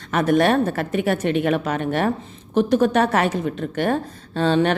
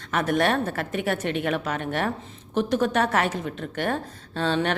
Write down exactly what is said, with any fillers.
அதில் இந்த கத்திரிக்காய் செடிகளை பாருங்கள் கொத்து கொத்தாக காய்கள் விட்டுருக்கு. நிறைய